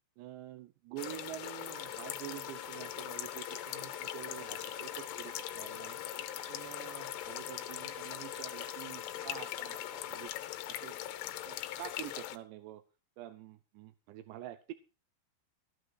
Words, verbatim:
अ, गोविंदाने हात जोडून असं सांगितलं की तुम्ही तुमच्याकडे हात एकच करू शकणार नाही. पण अ, कालिदासजींनी त्यांना विचारलं की का असं म्हणजे असं का करू शकणार नाही बुवा? का म म म्हणजे मला ॲक्टिंग